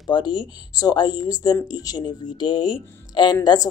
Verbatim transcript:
body, so I use them each and every day. And that's